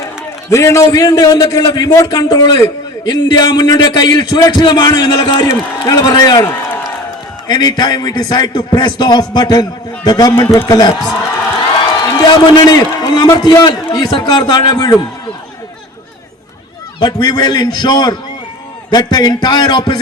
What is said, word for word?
വീണോ വീണ്ടോ എന്നൊക്കെയുള്ള remote control India മുന്നണിയുടെ കയ്യിൽ സുരക്ഷിതമാണ് എന്നുള്ള കാര്യം ഞങ്ങൾ പറയുകയാണ്. Anytime we decide to press the off button, the government will collapse. India മുന്നണി ഒന്ന് അമർത്തിയാൽ ഈ സർക്കാർ താഴെ വീഴും. But we will ensure that the entire opposition